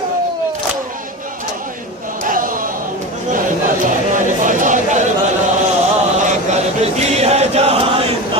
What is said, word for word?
की है जहां